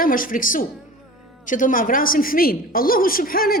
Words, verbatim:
mhux frik suq. që do ma vrasin fëmin. Allahu subhanahu